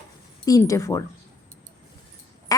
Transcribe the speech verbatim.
তিনটে ফোর,